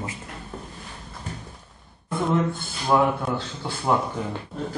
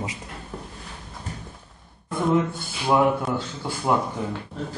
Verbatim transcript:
Что-то сладкое.